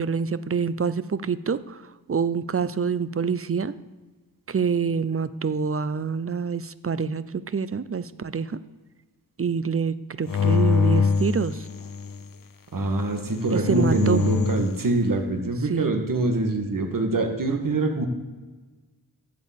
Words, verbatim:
violencia. Por ejemplo, hace poquito hubo un caso de un policía que mató a la expareja, creo que era la expareja, y le creo que le dio diez tiros Ah, sí, por y ahí se como que no mató. colocan. Sí, la cuestión fue que al Sí, último se suicidó, pero ya, yo creo que ya era como